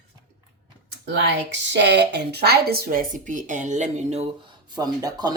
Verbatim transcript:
like, share, and try this recipe, and let me know from the comment